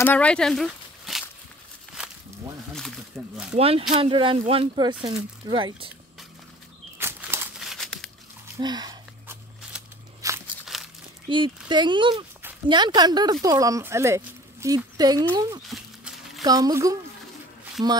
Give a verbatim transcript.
Am I right, Andrew? one hundred percent right. one hundred one percent right. ഈ തെങ്ങും ഞാൻ കണ്ടിടത്തോളം അല്ലേ, ഈ തെങ്ങും കമുകും